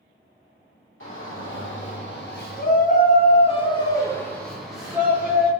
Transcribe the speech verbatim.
Stop it!